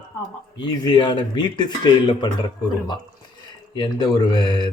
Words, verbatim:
ஈஸியான வீட்டு ஸ்டைலில் பண்ணுற குருமா. எந்த ஒரு